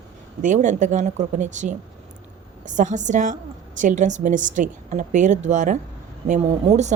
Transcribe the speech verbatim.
దేవుడు ఎంతగానో కృపనిచ్చి సహస్ర children's ministry అన్న పేరు ద్వారా మేము మూడు